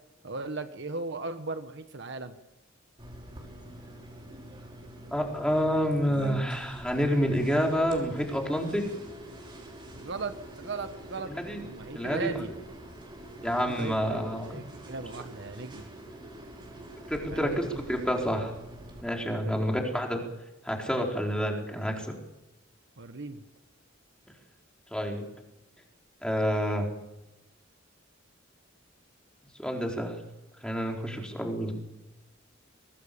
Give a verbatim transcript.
اقول لك ايه هو اكبر محيط في العالم؟ آه آه م- هنرمي الإجابة محيط أطلنطي. غلط غلط غلط. الهادي المحيط الهادي الهادي. ولا؟ يا عم المحيط آه، الهادي. اجابه واحده يا نجم. كنت كنت ركزت كنت جبتها صح. ماشي يا عم، يلا ما جاتش واحدة. هكسبك، خلي بالك أنا هكسب. وريني. طيب. آه السؤال ده سهل، خلينا نخش في سؤال